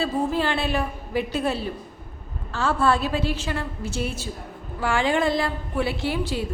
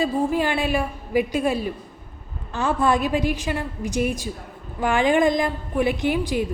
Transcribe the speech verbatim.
ഭൂമിയാണല്ലോ വെട്ടുകല്ലു. ആ ഭാഗ്യപരീക്ഷണം വിജയിച്ചു. വാഴകളെല്ലാം കുലയ്ക്കുകയും ചെയ്തു.